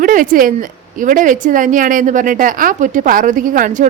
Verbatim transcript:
ഇവിടെ വെച്ച് ഇവിടെ വെച്ച് തന്നെയാണ് എന്ന് പറഞ്ഞിട്ട് ആ പുറ്റ് പാർവതിക്ക് കാണിച്ചു